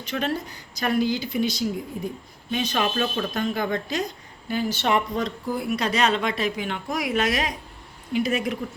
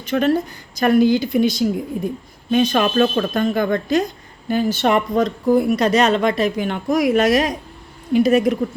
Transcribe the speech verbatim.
చూడండి చాలా neat finishing. ఇది మేము షాప్లో కుడతాం కాబట్టి నేను షాప్ వర్క్ ఇంకా అదే అలవాటు అయిపోయి నాకు ఇలాగే ఇంటి దగ్గర కుట్టిన